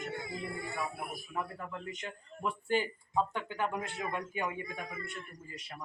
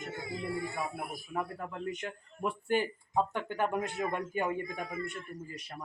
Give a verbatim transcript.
तुल्य मेरी प्रार्थना को सुना पिता परमेश्वर, मुझसे अब तक पिता परमेश्वर जो गलतियाँ हुई है पिता परमेश्वर तू मुझे क्षमा